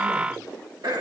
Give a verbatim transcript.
(no speech)